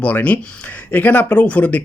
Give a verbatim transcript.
বলেনি। এখানে আপনারা উপরে